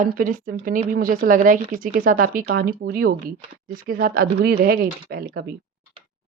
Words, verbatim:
Unfinished symphony भी मुझे ऐसा लग रहा है कि किसी के साथ आपकी कहानी पूरी होगी, जिसके साथ अधूरी रह गई थी पहले कभी।